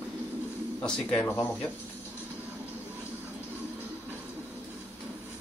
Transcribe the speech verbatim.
Así que nos vamos ya.